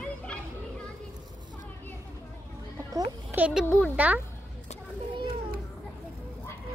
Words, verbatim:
Aku kayak di budak.